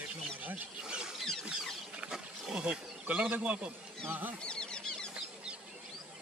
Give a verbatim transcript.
देखो महाराज, ओहो कलर देखो आप। हाँ हाँ